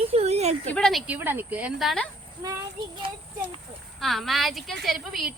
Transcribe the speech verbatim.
ഇവിടെ നിക്ക് ഇവിടെ നിക്ക് എന്താണ് ആ മാജിക്കൽ ചെരുപ്പ് വീട്ടിൽ